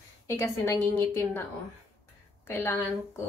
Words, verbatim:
Eh kasi nangingitim na oh. Kailangan ko